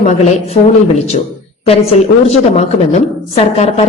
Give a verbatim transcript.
മകളെ ഫോണിൽ വിളിച്ചു. തെരച്ചിൽ ഊർജിതമാക്കുമെന്നും സർക്കാർ